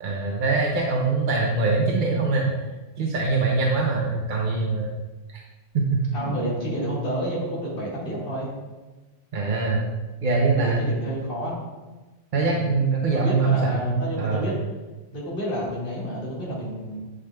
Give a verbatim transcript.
À, thế chắc ông cũng toàn được mười điểm chín điểm không nè, chứ soạn như vậy nhanh quá mà cần gì mà. Không, mười điểm chín điểm thì không tới, nhưng mà cũng được bảy tám điểm thôi. À, ghê chứ mười điểm ta. chín điểm thì hơi khó. Thế chắc có gì Tôi biết ông mà ông soạn. hả, tôi nhưng mà tôi Ờ, biết, tôi cũng biết là mình ấy mà, tôi cũng biết là mình